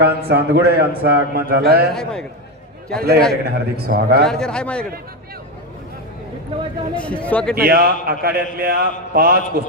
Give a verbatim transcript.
चांदगुडे यांचं आगमन झालंय आपल्या या ठिकाणी हार्दिक स्वागत। या आखाड्यातल्या पाच